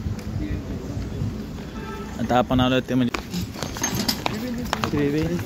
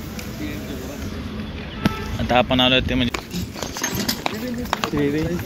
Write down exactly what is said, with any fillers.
आता आपण आलो ते म्हणजे